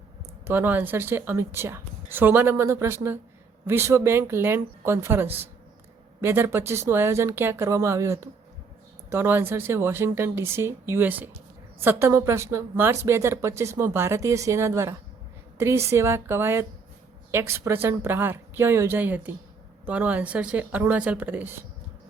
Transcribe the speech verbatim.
તો આનો આન્સર છે અમિત શાહ. સોળમા નંબરનો પ્રશ્ન, વિશ્વ બેંક લેન્ડ કોન્ફરન્સ બે હજાર પચીસનું આયોજન ક્યાં કરવામાં આવ્યું હતું? તો આનો આન્સર છે વોશિંગ્ટન ડીસી, યુએસએ. સત્તરમો પ્રશ્ન, માર્ચ બે હજાર પચીસમાં ભારતીય સેના દ્વારા ત્રિસેવા કવાયત એક્સ પ્રચંડ પ્રહાર ક્યાં યોજાઈ હતી? તો આનો આન્સર છે અરુણાચલ પ્રદેશ.